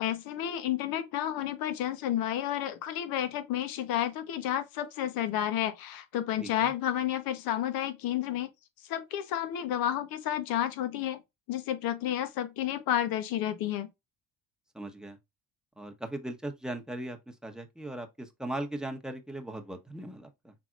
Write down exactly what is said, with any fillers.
ऐसे में इंटरनेट न होने पर जन सुनवाई और खुली बैठक में शिकायतों की जांच सबसे असरदार है। तो ठीक है। पंचायत भवन या फिर सामुदायिक केंद्र में सबके सामने गवाहों के साथ जांच होती है, जिससे प्रक्रिया सबके लिए पारदर्शी रहती है। समझ गया। और काफ़ी दिलचस्प जानकारी आपने साझा की और आपकी इस कमाल की जानकारी के लिए बहुत-बहुत धन्यवाद आपका।